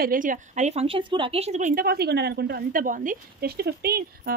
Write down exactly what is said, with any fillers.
ఐదు వేలు చీర. అది ఫంక్షన్స్ కూడా అకేషన్స్ కూడా ఇంత కాస్ట్లీగా ఉండాలనుకుంటారు, అంత బాగుంది. Just fifteen